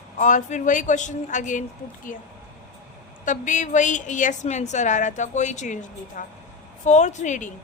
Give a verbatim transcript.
और फिर वही क्वेश्चन अगेन पुट किया, तब भी वही यस में आंसर आ रहा था, कोई चेंज नहीं था। Fourth reading,